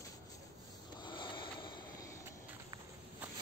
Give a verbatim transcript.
(no speech)